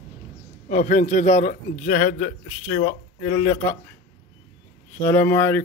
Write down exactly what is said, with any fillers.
وفي انتظار جهد السوى. إلى اللقاء. السلام عليكم.